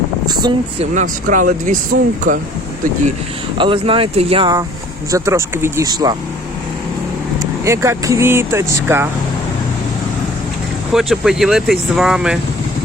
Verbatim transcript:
в сумці. У нас вкрали дві сумки тоді. Але, знаєте, я вже трошки відійшла. Яка квіточка. Хочу поділитись з вами